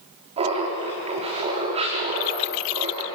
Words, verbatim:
(no speech)